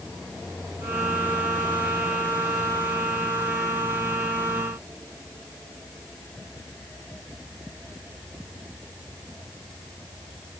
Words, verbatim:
(no speech)